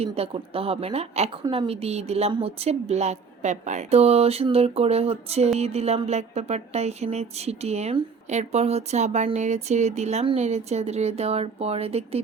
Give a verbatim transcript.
চিন্তা করতে হবে না। এখন আমি দিয়ে দিলাম হচ্ছে ব্ল্যাক পেপার। তো সুন্দর করে হচ্ছে দিয়ে দিলাম ব্ল্যাক পেপারটা এখানে ছিটিয়ে। এরপর হচ্ছে আবার নেড়ে চেড়ে দিলাম। নেড়ে চেড়ে দেওয়ার পরে দেখতেই